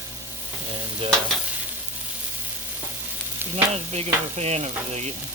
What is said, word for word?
And uh, she's not as big of a fan of the